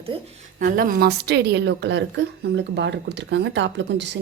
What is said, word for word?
நல்ல mustard yellow கலருக்கு நம்மளுக்கு பார்டர் கொடுத்துருக்காங்க. டாப்பில் கொஞ்சம்